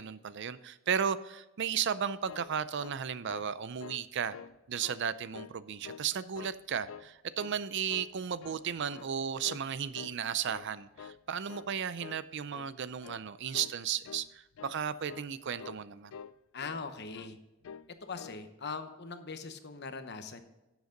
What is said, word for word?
Gano'n pala yun. Pero may isa bang pagkakataon na halimbawa umuwi ka dun sa dati mong probinsya ta's nagulat ka, eto man, eh, kung mabuti man o sa mga hindi inaasahan, paano mo kaya hinarap yung mga gano'ng ano, instances? Baka puwedeng ikuwento mo naman. Ah, okey. Eto kasi, um, unang beses kong naranasan